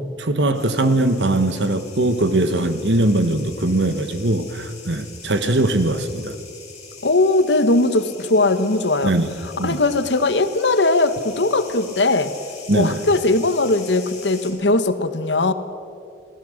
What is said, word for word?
초등학교 삼 년 반 살았고 거기에서 한 일 년 반 정도 근무해가지고 네, 잘 찾아오신 것 같습니다. 오, 네, 너무 좋, 좋아요. 너무 좋아요. 네네. 아니, 음, 그래서 제가 옛날에 고등학교 때 뭐 네네. 학교에서 일본어를 이제 그때 좀 배웠었거든요.